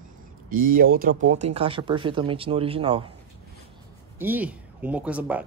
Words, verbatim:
E a outra ponta encaixa perfeitamente no original. E uma coisa